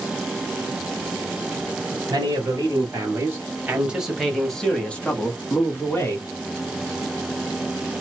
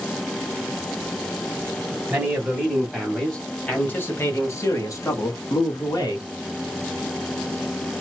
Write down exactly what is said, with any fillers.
Many of the leading families, anticipating serious trouble, moved away.